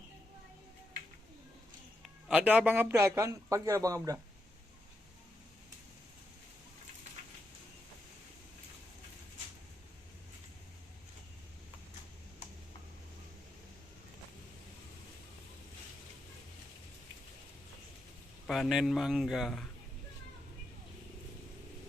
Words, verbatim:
Ada Abang Abda kan? Panggil Abang Abda. Panen mangga.